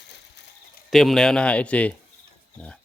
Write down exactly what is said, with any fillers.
เต็มแล้วนะฮะ เอฟ ซี นะ